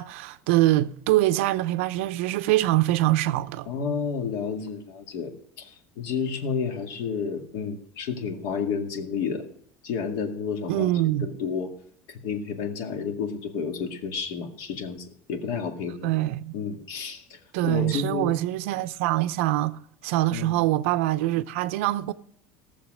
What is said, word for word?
的对家人的陪伴时间其实是非常非常少的。哦，了解了解。其实创业还是，嗯，是挺花一个人精力的。既然在工作上花的时间嗯，更多，肯定陪伴家人的部分就会有所缺失嘛，是这样子，也不太好平衡。对。嗯，我对，所以我其实，其实现在想一想，小的时候，嗯我爸爸就是他经常会跟我